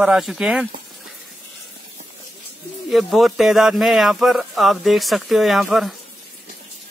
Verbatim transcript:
पर आ चुके हैं। ये बहुत तादाद में यहाँ पर आप देख सकते हो। यहाँ पर